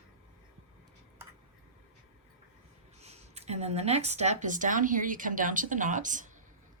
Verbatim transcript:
And then the next step is down here, you come down to the knobs